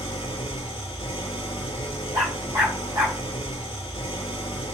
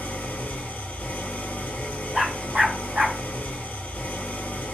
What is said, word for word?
(no speech)